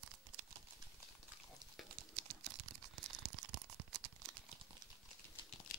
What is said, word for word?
Hop.